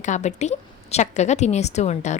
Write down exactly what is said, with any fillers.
కాబట్టి చక్కగా తినేస్తూ ఉంటారు.